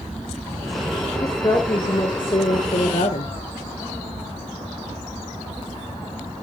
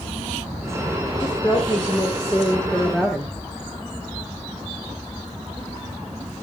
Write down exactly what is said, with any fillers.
It's likely to make sailing feel better.